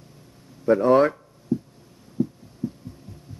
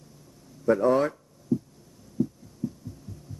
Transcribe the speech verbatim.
But Art,